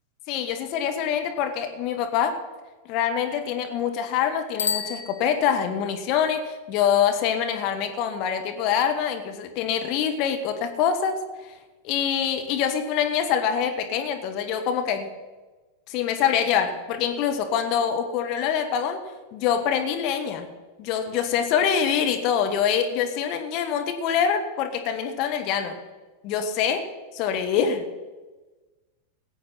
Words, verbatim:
Sí, yo sí sería sobreviviente porque mi papá realmente tiene muchas armas, tiene muchas escopetas, hay municiones, yo sé manejarme con varios tipos de armas, incluso tiene rifle y otras cosas. Y, y yo sí fui una niña salvaje de pequeña, entonces yo como que sí me sabría llevar, porque incluso cuando ocurrió lo del apagón, yo prendí leña, yo, yo sé sobrevivir y todo, yo, he- yo soy una niña de Monte y Culebra porque también he estado en el llano, yo sé sobrevivir.